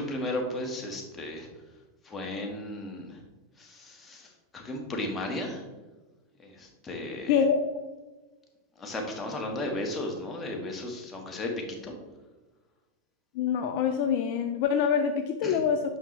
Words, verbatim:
primero pues este fue en, creo que en primaria, este, ¿Qué? O sea, pues estamos hablando de besos, ¿no? De besos, aunque sea de piquito. No, eso bien. Bueno, a ver, de piquito y luego eso.